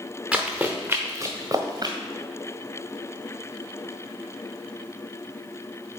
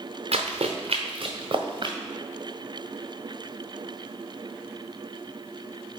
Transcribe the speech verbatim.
(no speech)